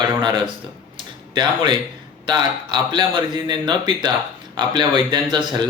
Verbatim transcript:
वाढवणारं असतं. त्यामुळे ताक आपल्या मर्जीने न पिता आपल्या वैद्यांचा सल्ला